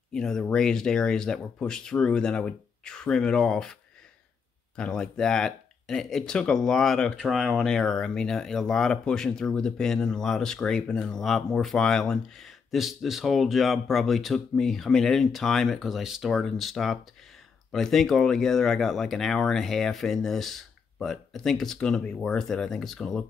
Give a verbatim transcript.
you know, the raised areas that were pushed through. Then I would trim it off, kind of like that. And it, it took a lot of trial and error. I mean, a, a lot of pushing through with the pin and a lot of scraping and a lot more filing. This this whole job probably took me, I mean, I didn't time it because I started and stopped. But I think altogether I got like an hour and a half in this. But I think it's going to be worth it. I think it's going to look